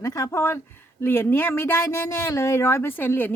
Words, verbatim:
นะคะเพราะเหรียญเนี้ยไม่ได้แน่ๆเลยร้อยเปอร์เซ็นต์เหรียญ